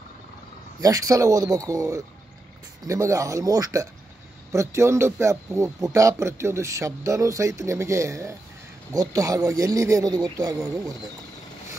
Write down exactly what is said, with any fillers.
ಎಷ್ಟು ಸಲ ಓದಬೇಕು? ನಿಮಗೆ ಆಲ್ಮೋಸ್ಟ್ ಪ್ರತಿಯೊಂದು ಪ್ಯಾ ಪುಟ ಪ್ರತಿಯೊಂದು ಶಬ್ದನೂ ಸಹಿತ ನಿಮಗೆ ಗೊತ್ತು ಆಗುವಾಗ, ಎಲ್ಲಿದೆ ಅನ್ನೋದು ಗೊತ್ತು ಆಗುವಾಗ ಓದಬೇಕು.